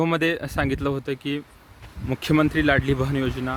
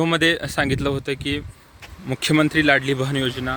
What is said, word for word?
मध्ये सांगितलं होतं की मुख्यमंत्री लाडली बहीण योजना